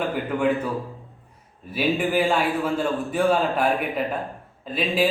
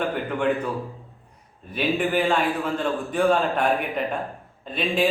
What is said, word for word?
పెట్టుబడితో రెండు వేల ఐదు వందల ఉద్యోగాల టార్గెట్ అట రెండే